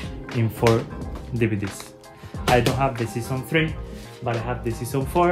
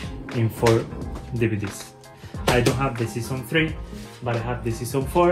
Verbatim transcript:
in four D V Ds. I don't have the season three, but I have the season four.